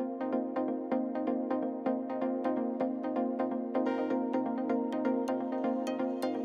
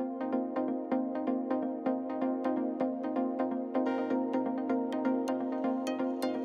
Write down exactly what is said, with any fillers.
(no speech)